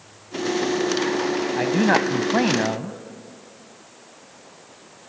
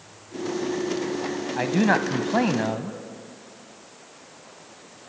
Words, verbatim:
I do not complain of